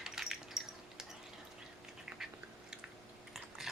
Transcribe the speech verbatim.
(no speech)